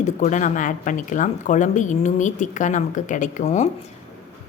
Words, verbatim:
இது கூட நம்ம ஆட் பண்ணிக்கலாம். குழம்பு இன்னுமே திக்காக நமக்கு கிடைக்கும்.